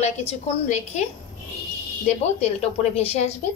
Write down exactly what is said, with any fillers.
কিছুক্ষণ রেখে দেব, তেলটা উপরে ভেসে আসবে।